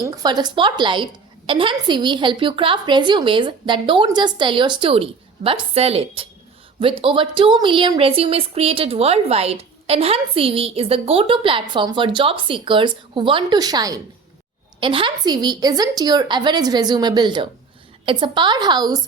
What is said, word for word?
For the spotlight, Enhance C V help you craft resumes that don't just tell your story, but sell it. With over two million resumes created worldwide, Enhance C V is the go-to platform for job seekers who want to shine. Enhance C V isn't your average resume builder. It's a powerhouse